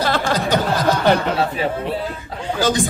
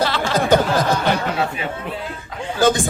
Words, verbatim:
Nggak bisa